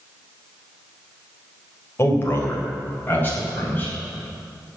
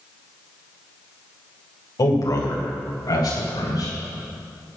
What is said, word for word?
"Oh, brother," asked the Prince.